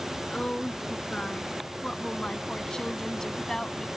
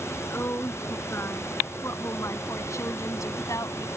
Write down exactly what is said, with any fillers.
Oh God, what will my poor children do without me?